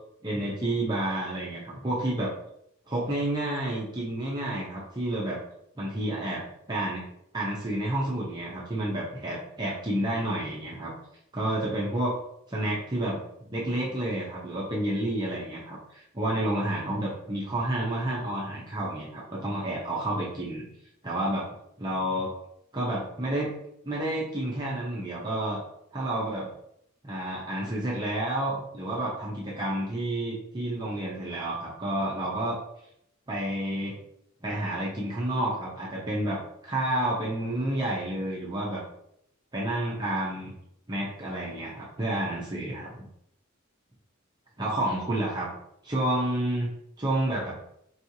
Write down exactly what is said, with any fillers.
Energy Bar อะไรเงี้ยครับพวกที่แบบพกง่ายๆกินง่ายๆครับที่เราแบบบางทีแอบไปอ่านอ่านหนังสือในห้องสมุดเงี้ยครับที่มันแบบแอบแอบกินได้หน่อยอย่างเงี้ยครับก็จะเป็นพวกสแน็คที่แบบเล็กๆเลยครับหรือว่าเป็นเยลลี่อะไรเงี้ยครับเพราะว่าในโรงอาหารเขาแบบมีข้อห้ามว่าห้ามเอาอาหารเข้าเงี้ยครับก็ต้องแอบเอาเข้าไปกินแต่ว่าแบบเราก็แบบไม่ได้ไม่ได้กินแค่นั้นอย่างเดียวก็ถ้าเราแบบ อ่าอ่านหนังสือเสร็จแล้วหรือว่าแบบทำกิจกรรมที่ที่โรงเรียนเสร็จแล้วครับก็เราก็ไปไปหาอะไรกินข้างนอกครับอาจจะเป็นแบบข้าวเป็นมื้อใหญ่เลยหรือว่าแบบไปนั่งตามแม็กอะไรเงี้ยครับเพื่ออ่านหนังสือครับแล้วของคุณล่ะครับช่วงช่วงแบบ